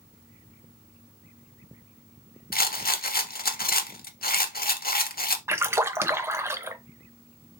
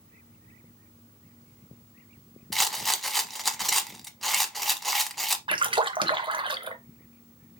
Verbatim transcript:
(no speech)